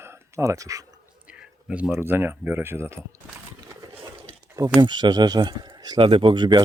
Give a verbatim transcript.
Ale cóż, bez marudzenia biorę się za to. Powiem szczerze, że ślady pogrzybiarza